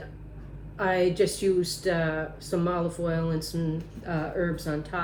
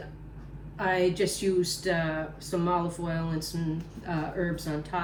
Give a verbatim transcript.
I just used uh, some olive oil and some uh, herbs on top.